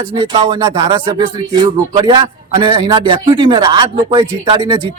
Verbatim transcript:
નેતાઓ એના ધારાસભ્ય શ્રી કેયુર રોકડિયા અને અહીંના ડેપ્યુટી મેયર આ જ લોકોએ જીતાડીને જીત